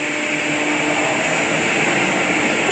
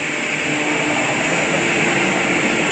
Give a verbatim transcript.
(no speech)